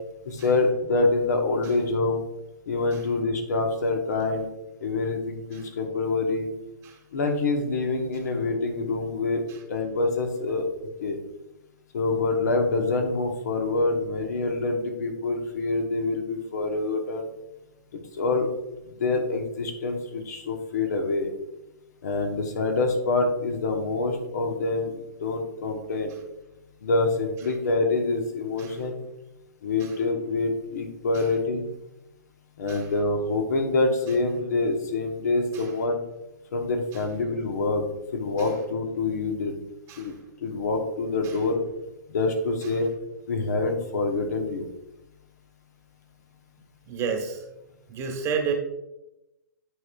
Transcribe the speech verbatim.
He said that in the old age home, even though the staffs are kind, everything feels temporary, like he is living in a waiting room where time passes. Uh, okay. So, but life doesn't move forward. Many elderly people fear they will be forgotten. It's all their existence will so fade away. And the saddest part is the most of them don't complain. The simply carry this emotion with, with equality and uh, hoping that same day, same day someone from their family will walk, will walk to, to you, the, to, to walk to the door just to say we haven't forgotten you. Yes, you said it